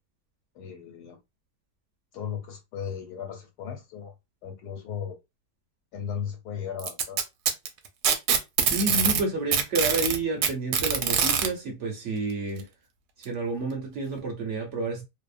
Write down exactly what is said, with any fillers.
eh, todo lo que se puede llegar a hacer con esto, incluso en dónde se puede llegar a avanzar. Sí, sí, pues habría que quedar ahí al pendiente de las noticias y pues si, si en algún momento tienes la oportunidad de probar